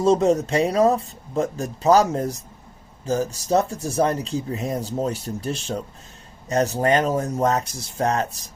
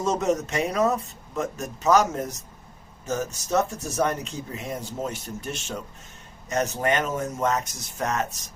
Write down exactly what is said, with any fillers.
a little bit of the paint off, but the problem is the stuff that's designed to keep your hands moist in dish soap has lanolin, waxes, fats,